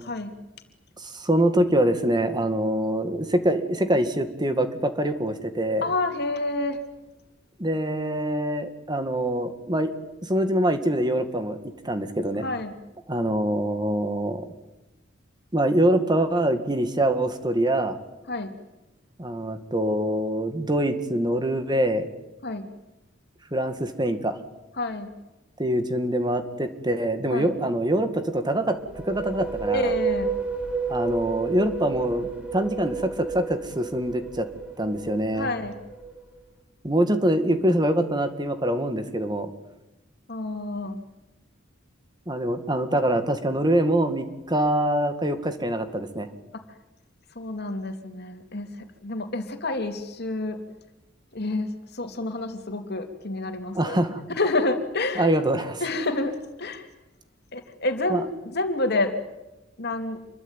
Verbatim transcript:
はい。その時はですね、あの、世界、世界一周っていうバックパッカー旅行をしてて、ああ、へえ。で、あの、まあ、そのうちのまあ一部でヨーロッパも行ってたんですけどね、はい。あの、まあ、ヨーロッパはギリシャ、オーストリア、はい。あと、ドイツ、ノルウェー、はい。フランス、スペインかはい。っていう順で回ってって、でもよ、はい。あの、ヨーロッパちょっと高かった、物価が高かったかえら、え。あの、ヨーロッパはもう短時間でサクサクサクサク進んでっちゃったんですよね。はい。もうちょっとゆっくりすればよかったなって今から思うんですけども、ああ。あ、でも、あの、だから確かノルウェーもみっかかよっかしかいなかったですね。あ、そうなんですね。え、せ、でも、え、世界一周、えーそ、その話すごく気になります。あ、ありがとうございます。え、え、全、まあ、全部で何